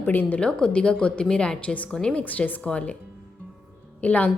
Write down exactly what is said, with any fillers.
ఇప్పుడు ఇందులో కొద్దిగా కొత్తిమీర యాడ్ చేసుకొని మిక్స్ చేసుకోవాలి. ఇలా